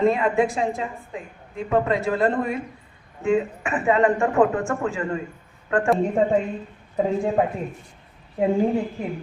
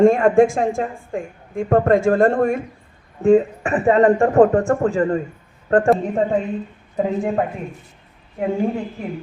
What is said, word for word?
आणि अध्यक्षांच्या हस्ते दीप प्रज्वलन होईल, त्यानंतर फोटोचं पूजन होईल। प्रथम गीताताई करंजे पाटील यांनी देखील